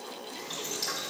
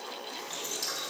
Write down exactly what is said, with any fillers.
(no speech)